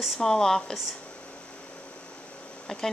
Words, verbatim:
a small office. Like I